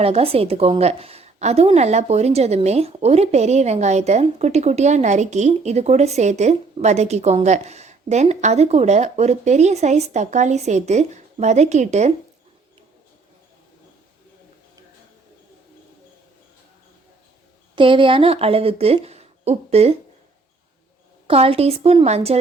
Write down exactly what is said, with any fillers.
மிளகா சேர்த்துக்கோங்க. அதுவும் நல்லா பொரிஞ்சதுமே ஒரு பெரிய வெங்காயத்தை குட்டி குட்டியாக நறுக்கி இது கூட சேர்த்து வதக்கிக்கோங்க. தென் அது கூட ஒரு பெரிய சைஸ் தக்காளி சேர்த்து வதக்கிட்டு தேவையான அளவுக்கு உப்பு, கால் டீஸ்பூன் மஞ்சள்